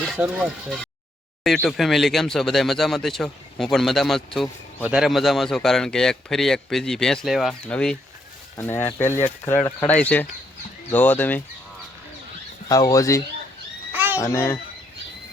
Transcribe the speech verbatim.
શરૂઆત છે. YouTube family કેમ છો? બધા મજામાં છો? હું પણ મજામાં જ છું, વધારે મજામાં છું, કારણ કે એક ફરી એક બીજી ભેંસ લેવા નવી, અને પહેલી એક ખરડ ખડાઈ છે, જોવો તમે હાવ હોજી, અને